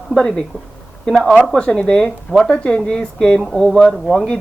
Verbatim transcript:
ಬರಿಬೇಕು. ಇನ್ನು R question ಇದೆ, water changes came over vangi